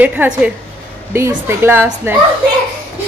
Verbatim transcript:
બેઠા છે ડીશ ને ગ્લાસ ને